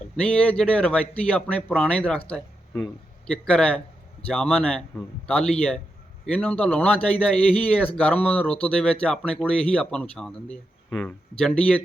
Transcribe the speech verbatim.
नहीं ये ਜਿਹੜੇ ਰਵਾਇਤੀ ਆਪਣੇ ਪੁਰਾਣੇ ਦਰਖਤ ਹੈ ਕਿੱਕਰ ਹੈ ਜਾਮਨ ਹੈ ਟਾਹਲੀ ਹੈ ਇਹਨਾਂ ਨੂੰ ਤਾਂ ਲਾਉਣਾ ਚਾਹੀਦਾ ਇਹੀ ਇਸ ਗਰਮ ਰੁੱਤ ਦੇ ਵਿੱਚ ਆਪਣੇ ਕੋਲ ਇਹੀ ਆਪਾਂ ਨੂੰ ਛਾਂ ਦਿੰਦੇ ਆ ਜੰਡੀ